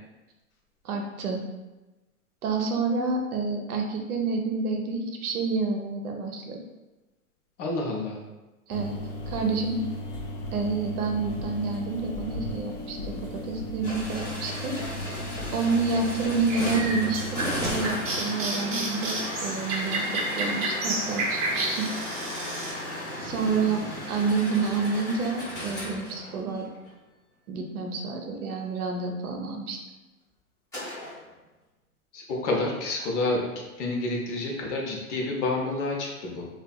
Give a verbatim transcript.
arttı. Daha sonra e, erkeklerin elinin değdiği hiçbir şey yememeye de başladı. Allah Allah. Evet, kardeşim e, ben yurttan geldiğimde bana şey yapmıştı, patates kıyması yapmıştı. Onun yaptığını yine yemiştim. Ne yaptığını öğrendiğimde öğrendiğimde çok görmüştüm, hatta çıkmıştım. Sonra annem bunu anlayınca e, benim psikoloğa gitmem söyledi. Yani randevu falan almıştım. O kadar psikoloğa gitmeni gerektirecek kadar ciddi bir bağımlılığa çıktı bu.